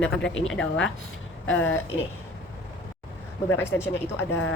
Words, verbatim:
Nah, Grab ini adalah uh, ini beberapa extensionnya itu ada